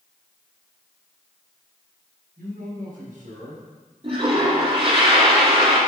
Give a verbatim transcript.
You know nothing, sir.